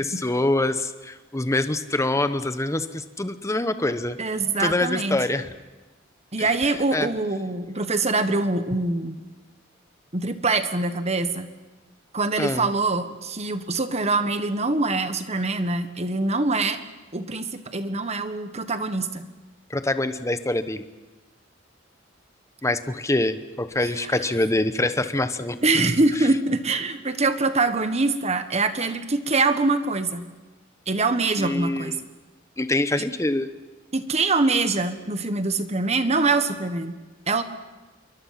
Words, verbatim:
pessoas, os mesmos tronos, as mesmas. Tudo, tudo a mesma coisa. Tudo a mesma Exatamente. história. E aí É. o, o professor abriu um, um- um triplex na minha cabeça quando ele Ah, falou que o super-homem, ele não é, o Superman, né? Ele não é o principal, ele não é o protagonista. protagonista da história dele. Mas por quê? Qual que foi a justificativa dele para essa afirmação? Porque o protagonista é aquele que quer alguma coisa. Ele almeja alguma coisa. Entende? Faz sentido. E quem almeja no filme do Superman não é o Superman. É o